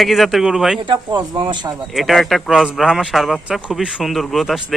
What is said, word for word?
কি জাতের গরু ভাই? এটা ক্রস ব্রাহ্মা ষাঁড় বাচ্চা। এটা একটা ক্রস ব্রাহ্মা ষাঁড় বাচ্চা, খুবই সুন্দর গ্রোথ আসছে।